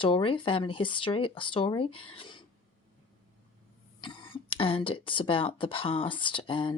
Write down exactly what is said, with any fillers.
story, family history story. And it's about the past and